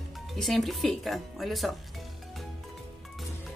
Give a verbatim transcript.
E sempre fica, olha só.